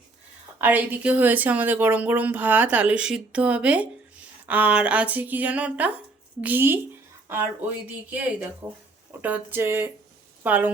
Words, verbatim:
আর এইদিকে হয়েছে আমাদের গরম গরম ভাত, আলু সিদ্ধ হবে, আর আছে কি জানো ওটা ঘি, আর ওইদিকে এই দেখো ওটা হচ্ছে পালং